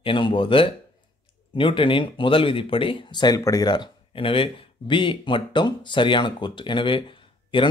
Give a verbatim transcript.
எனும்போது நியூட்டனின் முதல் விதிப்படி செயல்படுகிறார். எனவே பி மட்டும் சரியான கூற்று. எனவே